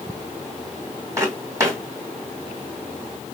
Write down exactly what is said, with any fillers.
(no speech)